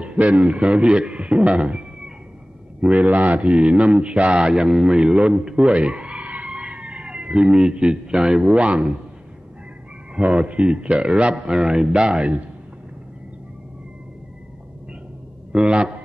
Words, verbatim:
เป็นเขาเรียกว่าเวลาที่น้ำชายังไม่ล้นถ้วยคือมีจิตใจว่างพอที่จะรับอะไรได้หลัก